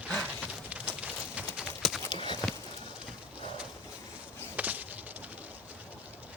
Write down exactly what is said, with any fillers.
(no speech)